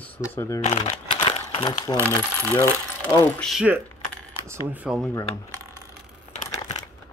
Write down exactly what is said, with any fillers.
Looks like there you go. Next one is yellow. Oh shit! Something fell on the ground.